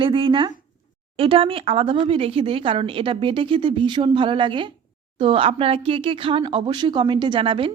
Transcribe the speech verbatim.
দিই না, এটা আমি আলাদাভাবে রেখে দিই কারণ এটা বেটে খেতে ভীষণ ভালো লাগে। তো আপনারা কে কে খান অবশ্যই কমেন্টে জানাবেন।